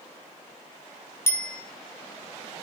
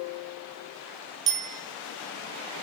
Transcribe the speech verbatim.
(no speech)